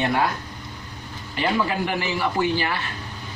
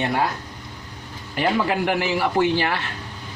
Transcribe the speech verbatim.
Ayan na. Ayan, maganda na yung apoy niya.